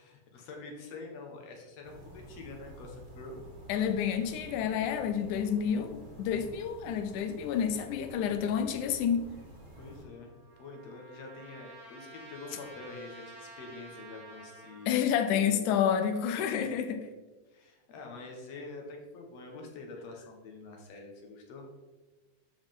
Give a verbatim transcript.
Eu não sabia disso aí, não. Essa série é um pouco antiga, né? Gossip Girl. Ela é bem antiga, ela é, ela é de dois mil. dois mil, ela é de dois mil, eu nem sabia que ela era tão antiga assim. Pois é. Pô, então ele já tem. é, Por isso que ele pegou o papel aí, já tinha experiência já com esse. Já tem histórico. Ah, mas ele até que foi bom. Eu gostei da atuação dele na série. Você gostou?